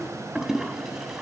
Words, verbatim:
(no speech)